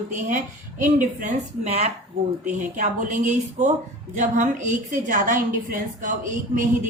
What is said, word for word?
बोलते हैं indifference map बोलते हैं। क्या बोलेंगे इसको? जब हम एक से ज्यादा इंडिफरेंस कर्व एक में ही